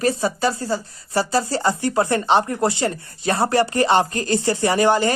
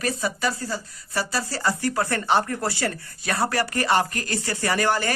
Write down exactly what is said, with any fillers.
पे सत्तर से सत्तर से अस्सी परसेंट आपके क्वेश्चन यहाँ पे आपके आपके इस सेट से आने वाले हैं।